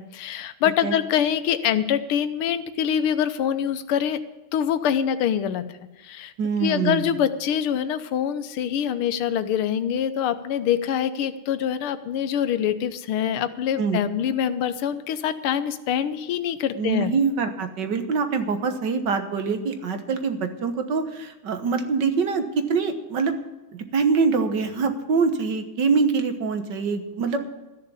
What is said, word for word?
But ठीक है। अगर कहें कि एंटरटेनमेंट के लिए भी अगर फ़ोन यूज़ करें, तो वो कहीं न कहीं गलत है। क्योंकि अगर जो हुँ। बच्चे जो है ना फ़ोन से ही हमेशा लगे रहेंगे, तो आपने देखा है कि एक तो जो है ना अपने जो रिलेटिव्स हैं, अपने हुँ। फैमिली मेंबर्स हैं, उनके साथ टाइम स्पेंड ही नहीं करते हैं। नहीं कर पाते। बिल्कुल, आपने बहुत सही बात बोली है कि आजकल के बच्चों को तो अ, मतलब देखिए ना कितने मतलब डिपेंडेंट हो गए हैं। हाँ, फ़ोन चाहिए, गेमिंग के लिए फ़ोन चाहिए, मतलब